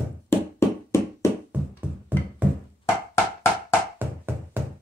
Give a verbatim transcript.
(no speech)